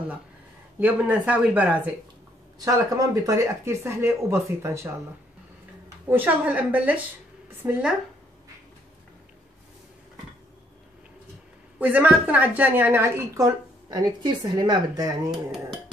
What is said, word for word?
الله. اليوم بدنا نساوي البرازق ان شاء الله كمان بطريقه كتير سهله وبسيطه ان شاء الله. وان شاء الله هلا نبلش. بسم الله. واذا ما عندكم عجان يعني على ايدكم يعني كتير سهله، ما بدها يعني